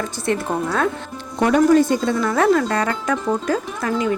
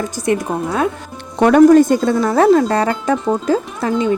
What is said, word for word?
அரைச்சி சேர்த்துக்கோங்க. குடம்புளி சேர்க்குறதுனால நான் டைரெக்டாக போட்டு தண்ணி